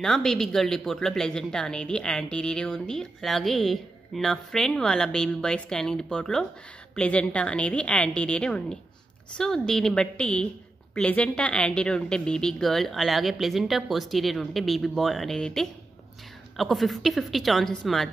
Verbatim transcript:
నా baby girl రిపోర్ట్లో placenta అనేది యాంటీరియరే ఉంది. అలాగే నా ఫ్రెండ్ వాళ్ళ బేబీ బాయ్ స్కానింగ్ రిపోర్ట్లో ప్లెజెంటా అనేది యాంటీరియరే ఉంది. సో దీన్ని బట్టి ప్లెజెంటా యాంటీరియర్ ఉంటే బేబీ గర్ల్, అలాగే ప్లెజెంటా పోస్టీరియర్ ఉంటే బేబీ బాయ్ అనేది అయితే ఒక ఫిఫ్టీ ఫిఫ్టీ ఛాన్సెస్ మాత్రం